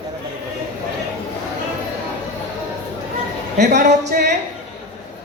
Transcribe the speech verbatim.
এবার হচ্ছে